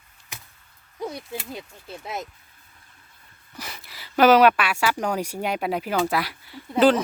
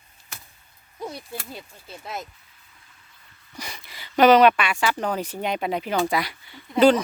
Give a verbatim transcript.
โควิดเป็นเหตุสังเกตได้มาเบิ่งว่าปลาซับนอนี่สิใหญ่ปานใดพี่น้องจ้ะดุน